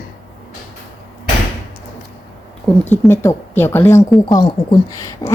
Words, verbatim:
คุณคิดไม่ตกเกี่ยวกับเรื่องคู่ครองของคุณ